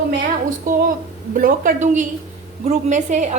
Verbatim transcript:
तो मैं उसको ब्लॉक कर दूंगी ग्रुप में से।